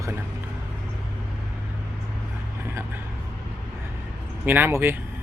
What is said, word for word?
ขนาดมีน้ำบ่พี่